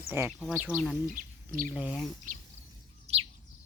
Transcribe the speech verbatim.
แตกเพราะว่าช่วงนั้นมันแล้ง